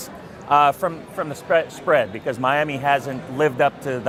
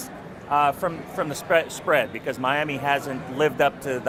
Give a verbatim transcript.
Uh, from from the spread, spread because Miami hasn't lived up to